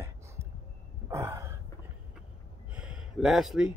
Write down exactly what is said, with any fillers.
Uh, lastly,